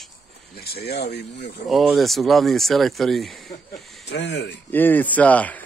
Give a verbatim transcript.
Nek se javi Mujo Hrvoje. Ovdje su glavni selektori. Treneri. Ivica.